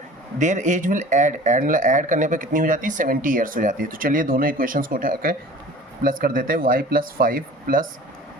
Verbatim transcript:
There as will add add मतलब add करने पर कितनी हो जाती है, सेवेंटी ईयर्स हो जाती है। तो चलिए दोनों इक्वेशंस को उठा के प्लस कर देते हैं, वाई प्लस फाइव प्लस